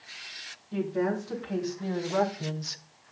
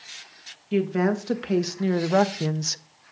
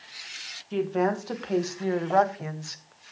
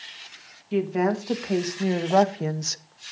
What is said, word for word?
He advanced a pace near the ruffians.